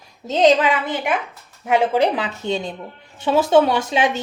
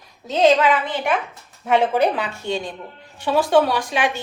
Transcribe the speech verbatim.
দিয়ে এবার আমি এটা ভালো করে মাখিয়ে নেব। সমস্ত মশলা দিয়ে